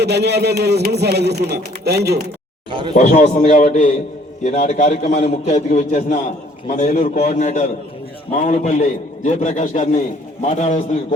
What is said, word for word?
ధన్యవాదాలు తెలుసుకుని సెలవు తీసుకున్నా. Thank you. వర్షం వస్తుంది కాబట్టి ఈనాటి కార్యక్రమాన్ని ముఖ్య అతిథిగా వచ్చేసిన మన ఏలూరు కోఆర్డినేటర్ మామూలుపల్లి జయప్రకాష్ గారిని మాట్లాడవలసిన